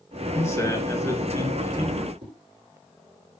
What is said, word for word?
Sam has a dream team.